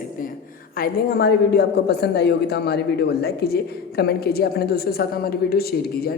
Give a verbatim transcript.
सकते हैं। I think हमारी वीडियो आपको पसंद आई होगी, तो हमारी वीडियो को लाइक कीजिए, कमेंट कीजिए, अपने दोस्तों के साथ हमारी वीडियो शेयर कीजिए।